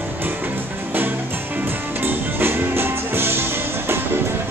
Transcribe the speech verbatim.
(no speech)